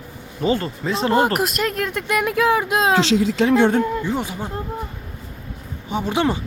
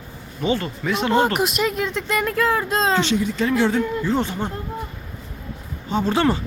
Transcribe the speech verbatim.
Ne oldu? Melisa baba, ne oldu? Köşeye girdiklerini gördüm. Köşeye girdiklerini mi gördün? Evet. Yürü o zaman. Baba. Ha burada mı?